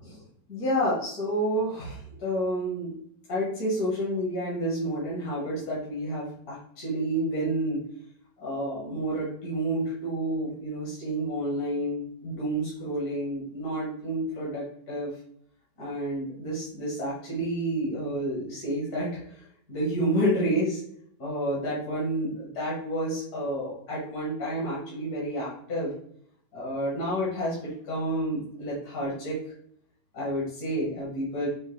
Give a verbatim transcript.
Yeah, so um, I'd say social media and these modern habits that we have actually been uh, more attuned to, you know, staying online, doom scrolling, not being productive, and this this actually uh, says that the human race, uh, that one that was uh, at one time actually very active, uh, now it has become lethargic, I would say. Uh, people